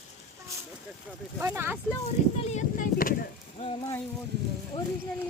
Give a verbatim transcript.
पण असलं ओरिजिनल येत नाही तिकडं. नाही ओरिजिनल ओरिजिनल